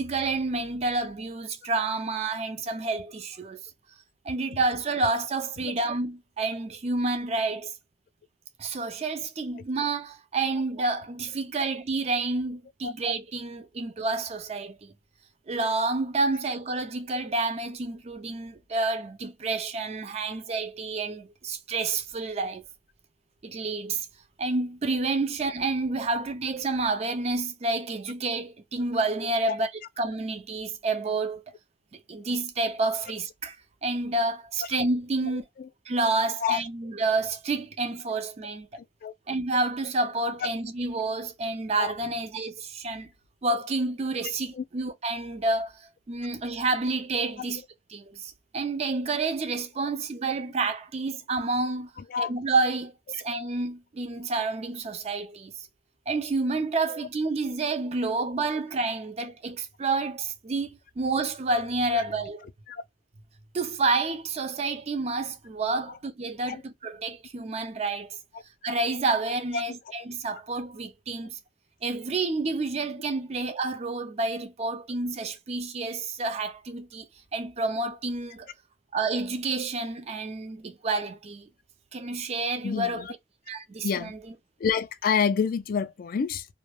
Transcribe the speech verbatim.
physical and mental abuse, trauma, and some health issues. And it also loss of freedom and human rights, social stigma, and uh, difficulty reintegrating into a society. Long term psychological damage, including uh, depression, anxiety, and stressful life it leads. And prevention, and we have to take some awareness like educating vulnerable communities about this type of risk, and uh, strengthening laws and uh, strict enforcement. And we have to support N G Os and organization working to rescue and uh, mm, rehabilitate these victims, and encourage responsible practice among employees and in surrounding societies. And human trafficking is a global crime that exploits the most vulnerable. To fight, society must work together to protect human rights, raise awareness, and support victims. Every individual can play a role by reporting suspicious uh, activity and promoting uh, education and equality. Can you share your Yeah. opinion on this, Yeah, Nandini? like I agree with your points.